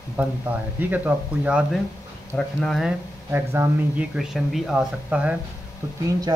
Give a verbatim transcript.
बनता है। ठीक है, तो आपको याद रखना है, एग्ज़ाम में ये क्वेश्चन भी आ सकता है। तो तीन चार